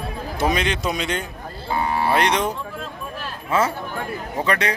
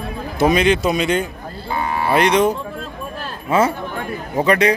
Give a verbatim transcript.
తొమ్మిది తొమ్మిది ఐదు ఒకటి